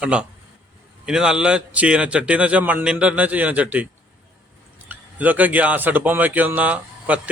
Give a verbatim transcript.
കണ്ടോ. ഇനി നല്ല ചീനച്ചട്ടി എന്ന് വെച്ചാൽ മണ്ണിൻ്റെ തന്നെ ചീനച്ചട്ടി. ഇതൊക്കെ ഗ്യാസ് അടുപ്പം വയ്ക്കുന്ന കത്തി